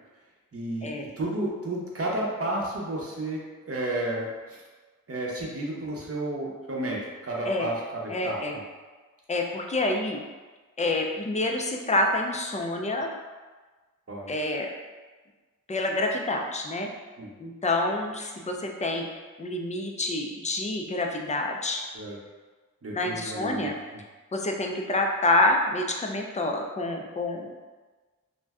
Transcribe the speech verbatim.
E É. tudo tudo cada passo você é é seguido pelo seu seu médico, cada É, passo, cada é, é. etapa. É, porque aí, eh, primeiro se trata a insônia Claro. eh, pela gravidade, né. Hum. Então, se você tem um limite de gravidade É, na insônia, definitivamente. você tem que tratar medicamento com com